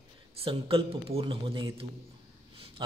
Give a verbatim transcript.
संकल्प पूर्ण होने हेतु